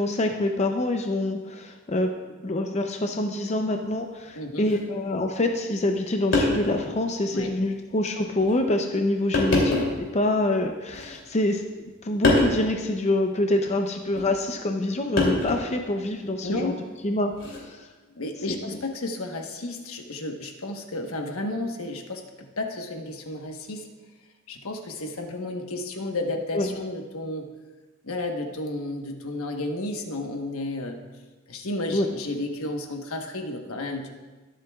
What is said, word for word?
ça avec mes parents, ils ont, heu, vers soixante-dix ans maintenant Mmh mh. et heu, en fait, ils habitaient dans le sud de la France et c'est Oui. devenu trop chaud pour eux parce que niveau génétique, c'est pas, heu, c'est c pour beaucoup diraient que c'est dû, heu, peut-être un petit peu raciste comme vision, mais on n'est pas fait pour vivre dans ce genre de Non. climat. Mais mais je pense C'est pas que ce soit raciste. Je je je pense que enfin vraiment, c'est je pense p pas que ce soit une question de racisme. Je pense que c'est simplement une question d'adaptation Ouais. de ton voilà, de ton de ton organisme. On on est, heu, je dis moi, j'ai Ouais. j'ai vécu en Centrafrique, donc quand même tu